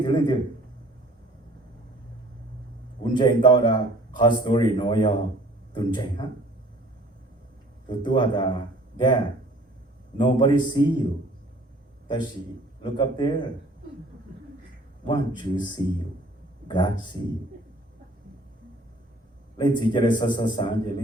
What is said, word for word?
Ilintil. Unchain tao da hot story no yo tunchain ha. Tu tu ada there. Nobody see you. Tashi, look up there. Want you see you. God see you. Let's see, get a sasa